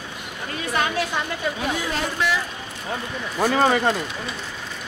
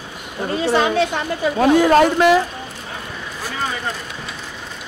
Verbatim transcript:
सामने सामने राइट में